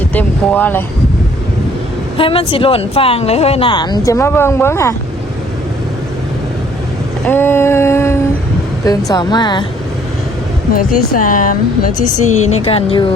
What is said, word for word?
เต็มครัวเลยให้มันสิหล่นฟางเลยเฮ้ยหนานจะมาเบิ้งเบิ้งค่ะเออตื่นสองมามือที่สามมือที่สี่ในการอยู่